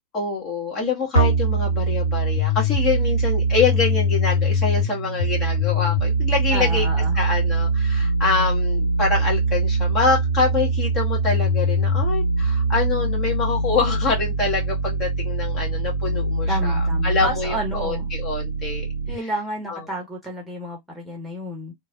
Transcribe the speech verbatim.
Oo, alam mo kahit yung mga barya-barya kasi yan minsan ayan ganyan ginaga isa yan sa mga ginagawa ko, yung Oo, paglagay-lagay ka sa oo. ano, um, parang alkansiya maka makikita mo talaga rin na, ay ano na may makukuha ka rin talaga pagdating ng ano napuno mo siya, Tama, tama akala mo kaso yung ano, paonti-onti. kailangan Oo. nakatago talaga yung mga barya na yun.